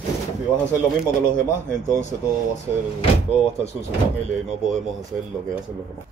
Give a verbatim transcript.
Si vas a hacer lo mismo que los demás, entonces todo va a ser, todo va a estar sucio, familia, y no podemos hacer lo que hacen los demás.